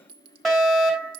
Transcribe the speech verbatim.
(no speech)